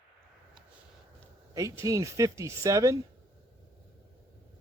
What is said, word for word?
eighteen fifty-seven.